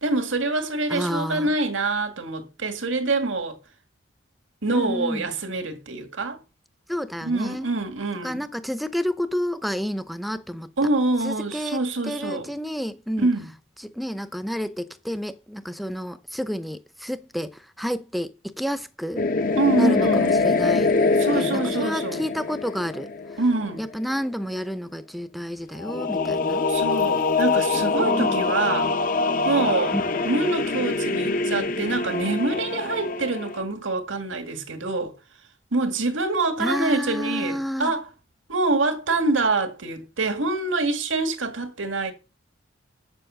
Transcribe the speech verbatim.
でもそれはそれでしょうがなあいなと思って、それでもあ、う脳をんうん。休めるっていうか。そうだようんうね。だからなんんか続けることがいいのかなと思っうん。た。続おうおうおう、けそうそうてるうちそに、うう。ん、うん。じね、なんか慣れてきて、め、なんかそのすぐにスッて入っていきやすくうんうなるのかもしれないっん。そうて、なんそうかそれはそうそう。聞いたことがある。うん。やっぱ何度もやるのが重大事だよみたいな。そう。なんかすごい時は、もう無の境地に行っちゃって、なんか眠りに入ってるのか無かわかんないですけど、もう自分もわからないうちに、ああ、もう終わったんだって言って、ほんの一瞬しか経ってない